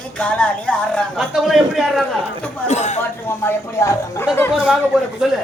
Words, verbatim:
காலாலே ஆடுறாங்க. மத்தவங்க எப்படி ஆடுறாங்க? பாட்டு மாமா எப்படி ஆடுறாங்க? போற வாங்க போற சொல்லு.